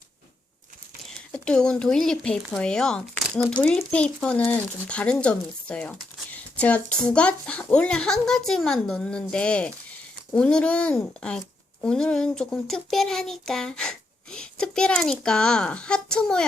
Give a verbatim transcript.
또 이건 도일리 페이퍼예요. 이건 도일리 페이퍼는 좀 다른 점이 있어요. 제가 두 가지, 원래 한 가지만 넣었는데, 오늘은, 아, 오늘은 조금 특별하니까, 특별하니까 하트 모양